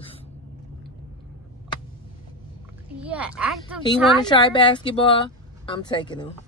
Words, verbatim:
Yeah, active. He want to try basketball. I'm taking him.